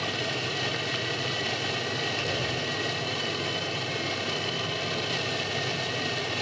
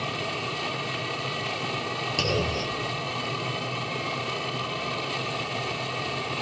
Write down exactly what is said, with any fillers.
Okay.